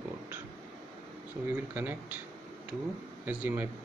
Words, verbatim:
port. So we will connect to H D M I